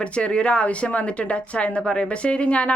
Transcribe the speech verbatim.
ഒരു ചെറിയൊരു ആവശ്യം വന്നിട്ടുണ്ട് അച്ഛ എന്ന് പറയുമ്പോൾ ശരി ഞാൻ